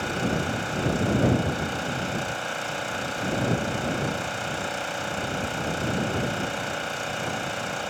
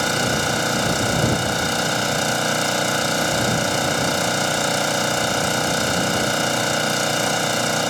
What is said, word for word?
(no speech)